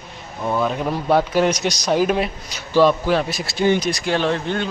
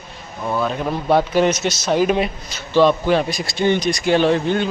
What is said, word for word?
और अगर हम बात करें इसके साइड में तो आपको यहाँ पे सिक्सटीन इंच के अलॉय व्हील